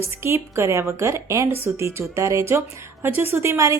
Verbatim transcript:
Skip કર્યા વગર and સુધી જોતા રહેજો। હજુ સુધી મારી